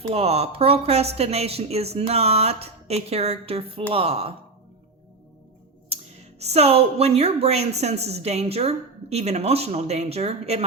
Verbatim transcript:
flaw. Procrastination is not a character flaw. So when your brain senses danger, even emotional danger, it might